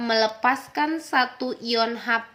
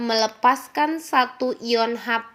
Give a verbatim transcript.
melepaskan satu ion H